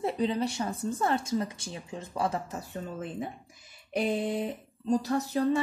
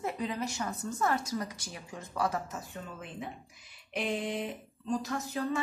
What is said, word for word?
ve üreme şansımızı artırmak için yapıyoruz bu adaptasyon olayını. E, mutasyonlar